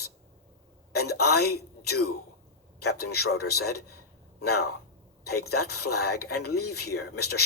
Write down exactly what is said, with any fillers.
And I do, Captain Schroeder said. Now, take that flag and leave here, Mister